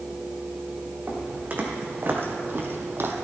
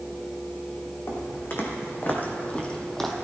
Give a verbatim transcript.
(no speech)